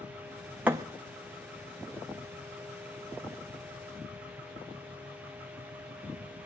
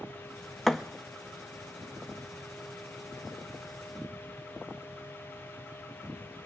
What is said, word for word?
(no speech)